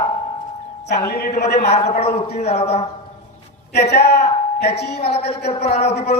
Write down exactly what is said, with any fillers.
चांगली नीट मध्ये मार्क पडला उत्तीर्ण झाला होता. त्याच्या त्याची मला काही कल्पना नव्हती, पण